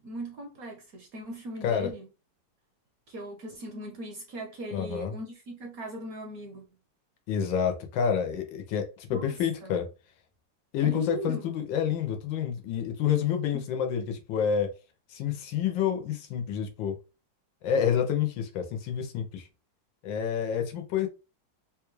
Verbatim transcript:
muito complexas. Tem um filme Cara, dele que eu, que eu sinto muito isso, que é aquele aham, Onde Fica a Casa do Meu Amigo. exato, cara, é, é que é, tipo, é perfeito, Nossa, cara. é Ele consegue fazer lindo. tudo, é lindo, é tudo lindo. E, e tu resumiu bem o cinema dele, que é, tipo, é sensível e simples, é, tipo, é exatamente isso, cara, sensível e simples. É, é tipo,